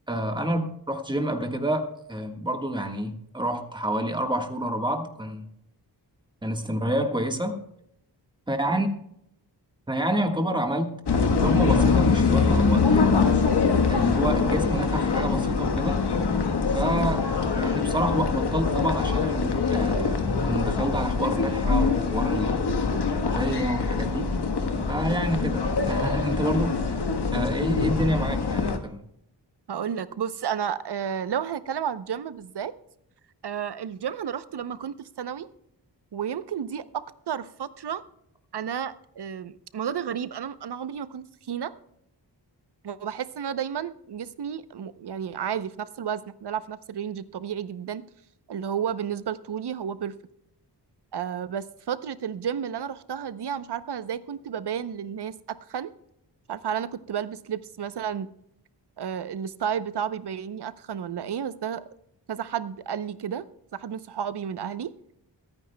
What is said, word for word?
آه، انا رحت جيم قبل كده. آه، برضو يعني رحت حوالي اربع شهور ورا بعض. كان كان استمرارية كويسة. فيعني فيعني يعتبر عملت فورمة بسيطة، مش اللي هو اللي هو جسمي نفح حاجة بسيطة وكده. ف يعني بصراحة بقى بطلت طبعا عشان كنت دخلت على حوار فاتحة وحوار العملية والحاجات دي. فيعني كده. آه، انت برضو آه، ايه ايه الدنيا معاك يعني كده؟ هقول لك بص انا آه، لو هنتكلم على الجيم بالذات. آه، الجيم انا رحت لما كنت في ثانوي، ويمكن دي اكتر فتره. انا آه، الموضوع ده غريب، انا انا عمري ما كنت تخينه، وبحس ان انا دايما جسمي م- يعني عادي في نفس الوزن، احنا بنلعب في نفس الرينج الطبيعي جدا، اللي هو بالنسبه لطولي هو بيرفكت. آه بس فتره الجيم اللي انا رحتها دي، انا مش عارفه ازاي كنت ببان للناس اتخن. مش عارفه هل انا كنت بلبس لبس مثلا آه، الستايل بتاعه بيبيني اتخن ولا ايه، بس ده كذا حد قال لي كده، كذا حد من صحابي من اهلي.